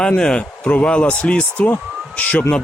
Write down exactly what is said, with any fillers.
мене провела слідство, щоб надати